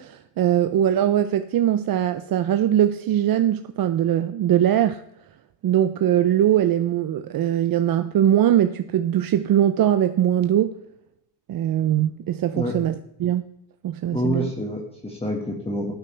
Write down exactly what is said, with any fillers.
Heu, ou alors ouais, effectivement, ça ça rajoute de l'oxygène, je enfin de le de l'air, donc heu, l'eau elle est mo heu, il y en a un peu moins, mais tu peux te doucher plus longtemps avec moins d'eau, hem et ça fonctionne Ouais. assez bien, ça fonctionne Ouais, assez ouais, bien. c'est vrai, c'est ça exactement.